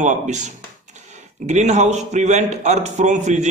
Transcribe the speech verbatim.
वापिस green house prevent earth from freezing